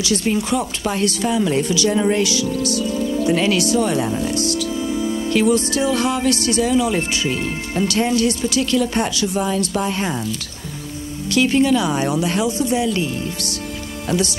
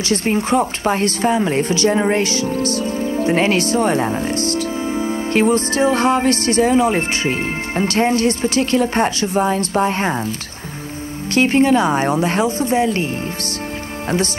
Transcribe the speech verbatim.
which has been cropped by his family for generations, than any soil analyst. He will still harvest his own olive tree and tend his particular patch of vines by hand, keeping an eye on the health of their leaves and the